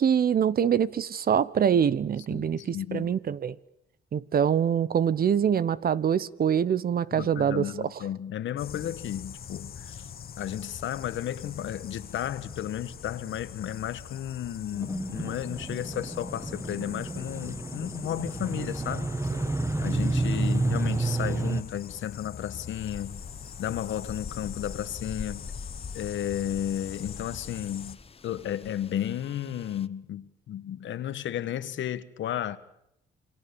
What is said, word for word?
que não tem benefício só para ele, né? Tem benefício para mim também. Então, como dizem, é matar dois coelhos numa Uma cajadada cajadada só. só. É a mesma coisa aqui, tipo, a gente sai, mas é meio que um, pa- de tarde, pelo menos de tarde, mais, é mais como um, não é, não chega a ser só passeio pra ele, é mais como um, um hobby em família, sabe? A gente realmente sai junto, a gente senta na pracinha, dá uma volta no campo da pracinha. É, então, assim, eu- é, é bem. É, não chega nem a ser, tipo, ah.